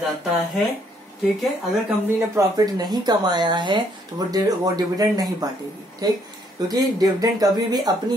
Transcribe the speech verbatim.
जाता है। ठीक है, अगर कंपनी ने प्रॉफिट नहीं कमाया है तो वो वो डिविडेंड नहीं बांटेगी। ठीक, क्योंकि डिविडेंड कभी भी अपनी